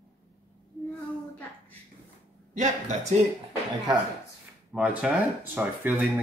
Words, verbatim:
No, that's... Yep, that's it. Okay, my turn. So fill in the